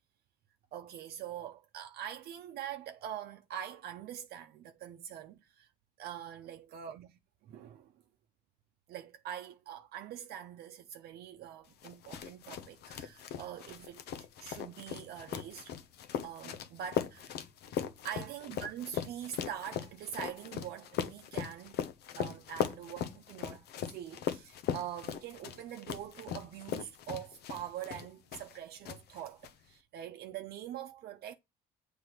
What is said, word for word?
Okay, so uh, I think that um, I understand the concern. Uh, like, uh, like I uh, understand this. It's a very uh, important topic. Uh, if it should be uh, raised, um, but I think once we start deciding what we can um, and what we cannot say, uh, we can open the door to abuse of power and suppression of thought. Right? In the name of protect.